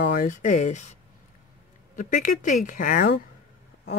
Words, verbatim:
guys is the bigger decal